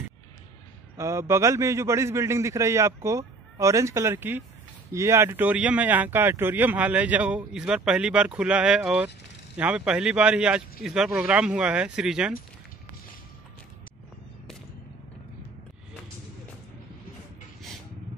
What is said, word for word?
बगल में जो बड़ी सी बिल्डिंग दिख रही है आपको ऑरेंज कलर की, ये ऑडिटोरियम है, यहाँ का ऑडिटोरियम हॉल है जो इस बार पहली बार खुला है और यहाँ पे पहली बार ही आज इस बार प्रोग्राम हुआ है सृजन।